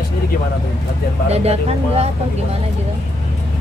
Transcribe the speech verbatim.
Sendiri gimana tuh latihan bareng? Dadakan nggak atau gimana gitu?